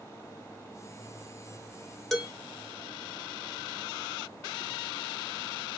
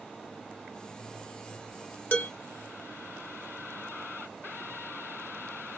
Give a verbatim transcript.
(no speech)